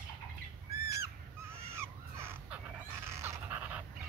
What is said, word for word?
(no speech)